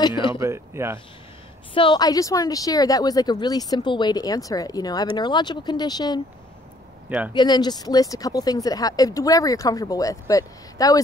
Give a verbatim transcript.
you know, but yeah. So I just wanted to share that was like a really simple way to answer it. You know, I have a neurological condition. Yeah. And then just list a couple things that have, whatever you're comfortable with. But that was